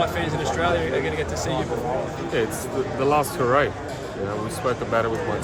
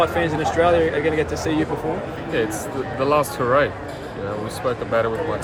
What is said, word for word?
Fans in Australia are going to get to see you perform. Yeah, it's the, the last hurrah. You know, we spoke about it with my